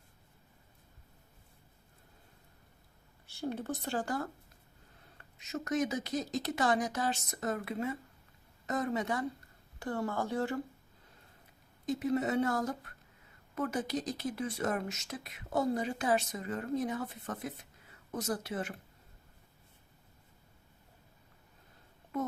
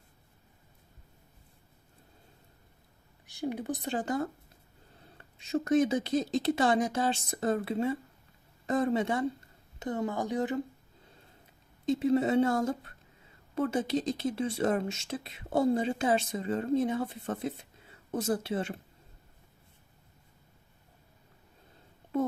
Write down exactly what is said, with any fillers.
Şimdi bu sırada şu kıyıdaki iki tane ters örgümü örmeden tığımı alıyorum. İpimi öne alıp buradaki iki düz örmüştük. Onları ters örüyorum. Yine hafif hafif uzatıyorum.